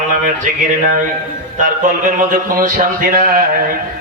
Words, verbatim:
নামের জিকির নাই, তার কলবের মধ্যে কোনো শান্তি নাই।